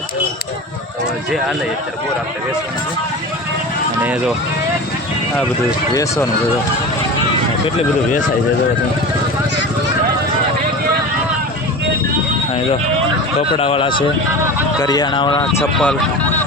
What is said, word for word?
તો જે હાલે અત્યારે બોર આપણે વેચવાનું છે. અને જો આ બધું વેચવાનું છે. જો કેટલું બધું વેચાય છે. જો તમે અહીં જો કપડાવાળા છે, કરિયાણાવાળા, ચપ્પલ